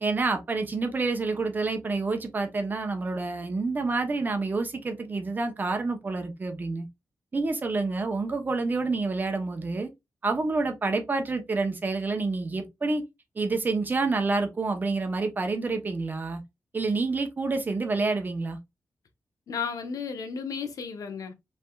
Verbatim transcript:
ஏன்னா, அப்ப நான் சின்ன பிள்ளையில சொல்லிக் குடுத்ததெல்லாம் இப்ப நான் யோசிச்சு பார்த்தேன்னா, நம்மளோட இந்த மாதிரி நாம யோசிக்கிறதுக்கு இதுதான் காரணம் போல இருக்கு அப்படின்னு. நீங்க சொல்லுங்க, உங்க குழந்தையோட நீங்க விளையாடும்போது, அவங்களோட படைப்பாற்றல் திறன் செயல்கள நீங்க எப்படி இது செஞ்சா நல்லாருக்கும் அப்படிங்கிற மாரி பரிந்துரைப்பீங்களா? இல்ல நீங்களே கூட சேர்ந்து விளையாடுவீங்களா? நான் வந்து ரெண்டுமே செய்வேங்க.